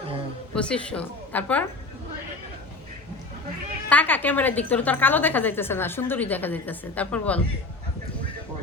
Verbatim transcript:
পঁচিশশো। তারপর টাকা ক্যামেরার দিক তোর তোর কালো দেখা যাইতেছে না, সুন্দরী দেখা যাইতেছে। তারপর বল।